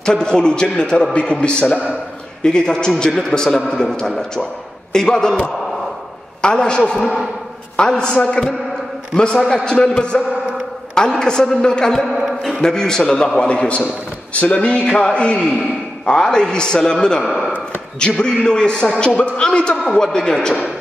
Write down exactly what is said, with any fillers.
تدخلوا جنة ربكم بالسلام يجيتاچون جنة بسلام تገቡታላችሁ عباد الله على شوفنا አልሳቅንም መሳቃችን አልበዛ አልቀሰን እናቃለን ነብዩ ሰለላሁ ዐለይሂ ወሰለም ስለ ሚካኤል አለይሂ ሰላም ምን አሉ ጅብሪል ነው የሳቸው በጣም የጠብቁ ጓደኛቸው